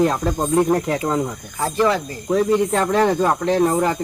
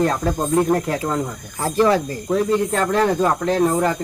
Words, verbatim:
આપણે પબ્લિક ને ખેંચવાનું હતું. સાચી વાત ભાઈ. કોઈ બી રીતે આપણે ને જો આપણે નવરાત્રી